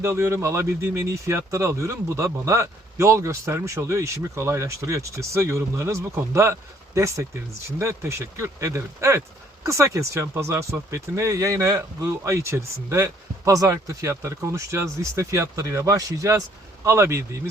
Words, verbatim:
alıyorum. Alabildiğim en iyi fiyatları alıyorum. Bu da bana yol göstermiş oluyor. İşimi kolaylaştırıyor açıkçası. Yorumlarınız bu konuda, destekleriniz için de teşekkür ederim. Evet, kısa keseceğim pazar sohbetini. Yine bu ay içerisinde pazarlıklı fiyatları konuşacağız. Liste fiyatlarıyla başlayacağız. Alabildiğimiz